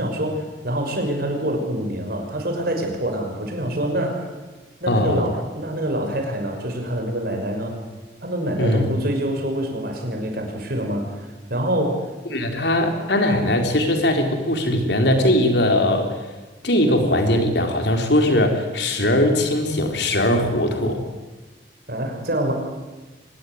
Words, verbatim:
想说，然后瞬间他就过了五年了。他说他在捡破烂，我就想说，那那那个老、哦、那那个老太太呢，就是他的那个奶奶呢，他的奶奶都不追究说为什么把新娘给赶出去了吗？然后，对他他奶奶其实在这个故事里边的这一个这一个环节里边，好像说是时而清醒，时而糊涂。啊，这样吗？